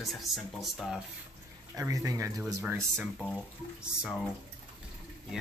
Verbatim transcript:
Just have simple stuff. Everything I do is very simple, so